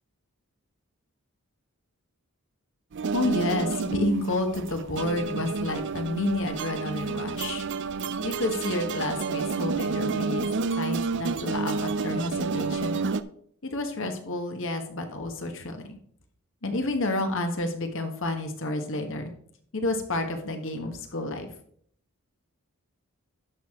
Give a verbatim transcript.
Oh, yes, being called to the board was like a mini adrenaline rush. You could see your classmates holding their breath, trying not to laugh at your hesitation. It was stressful, yes, but also thrilling. And even the wrong answers became funny stories later. It was part of the game of school life.